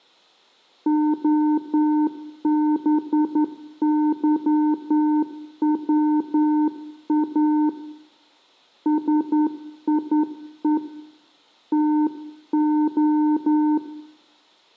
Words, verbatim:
(no speech)